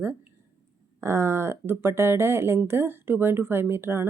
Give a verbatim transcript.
ദുപ്പട്ടയുടെ length two point two five metre ആണ്.